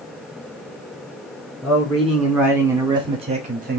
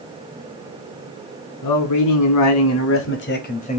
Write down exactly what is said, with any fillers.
Oh, reading and writing and arithmetic and things